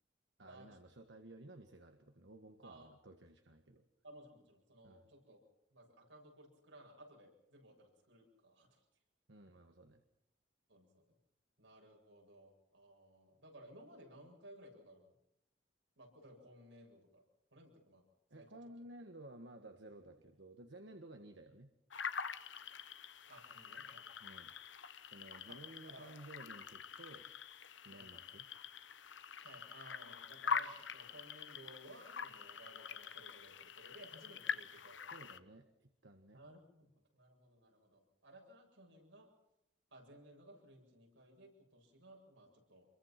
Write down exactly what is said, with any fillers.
あ、じゃない、あの、招待日和の店があるってことね。オーボンコーンはあ東京にしかないけど。あ、もちろんもちろん、その、ちょっと、まずアカウントこれ作らな、後で全部終わったら作るかと思って。うん、まあそうね。そうですそうです。なるほど。ああ、だから今まで何回ぐらいとかの、まあ、例えば今年度とか、今年度というか、まあ、え、今年度はまだゼロだけど、で前年度がにだよね。あ、うん。その自分の誕生日にとって年末。はい、ああ、だから今年度はその大学のそれぞれで初めて来るってこと。そうだね、一旦ね。なるほど、なるほど、なるほど。あれから去年が、あ、前年度がフレンチにかいで、今年が、まあちょっと